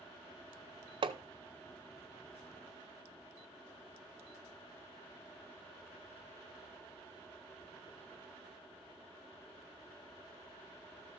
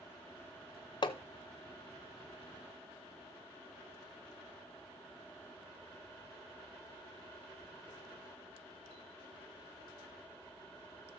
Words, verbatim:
(no speech)